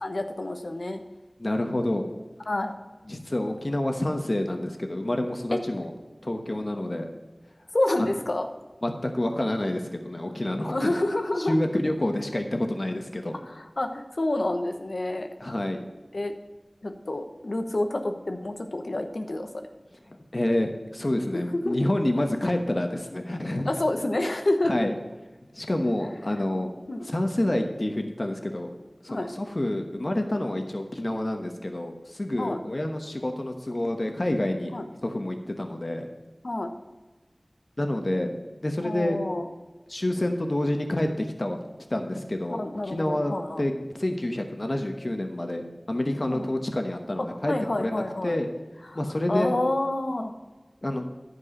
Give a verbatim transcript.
感じだったと思うんですよね。なるほど。はい。実は沖縄さん世なんですけど、生まれも育ちも東京なので、そうなんですか？全くわからないですけどね、沖縄のこと。修学旅行でしか行ったことないですけど。あ、そうなんですね。はい。え、ちょっとルーツをたどって、もうちょっと沖縄行ってみてください。えー、そうですね。日本にまず帰ったらですね。あ、そうですね。はい。しかもあのさん世代っていうふうに言ったんですけど、その祖父生まれたのは一応沖縄なんですけど、すぐ親の仕事の都合で海外に祖父も行ってたので、なので、でそれで終戦と同時に帰ってきたは来たんですけど、沖縄ってせんきゅうひゃくななじゅうきゅうねんまでアメリカの統治下にあったので帰ってこれなくて、まあそれであの